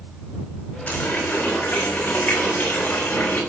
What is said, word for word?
(no speech)